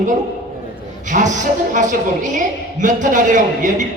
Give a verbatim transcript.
ሐሰትን ሐሰት ነው። ይሄ መተዳደሪያው